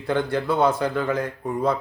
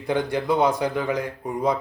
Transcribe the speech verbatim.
ഇത്തരം ജന്മവാസനകളെ ഒഴിവാക്കി